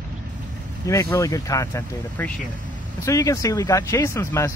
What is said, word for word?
You make really good content, dude. Appreciate it. And so you can see we got Jason's message.